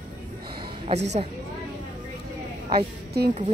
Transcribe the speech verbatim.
Aziza, I think we